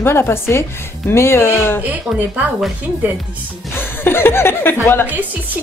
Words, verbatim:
mal à passer, mais... Euh... Et, et on n'est pas Walking Dead ici. Voilà.